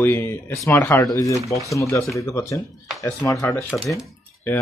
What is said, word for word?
ওই smart heart ওই যে বক্সের মধ্যে আছে দেখতে পাচ্ছেন, স্মার্ট হার্টের সাথে